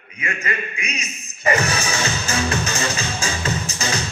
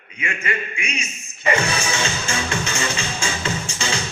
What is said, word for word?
Jeden Isk!